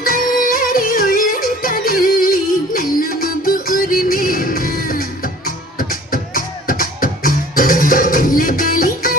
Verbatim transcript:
Let